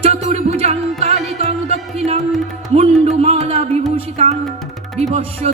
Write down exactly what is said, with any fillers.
চতুর্ভুজাং কালিকং দক্ষিণাং Mundumala বিভূষিতাং বিভস্য